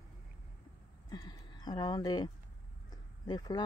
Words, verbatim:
around the the flower.